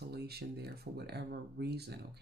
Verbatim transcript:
isolation there for whatever reason,